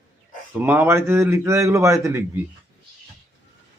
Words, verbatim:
তো মা বাড়িতে লিখতে দেয় এগুলো বাড়িতে লিখবি।